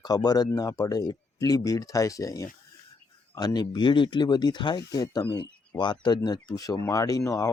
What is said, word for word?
ખબર જ ના પડે એટલી ભીડ થાય છે અહીંયા. અને ભીડ એટલી બધી થાય કે તમે વાત જ નથી પૂછો. માળીનો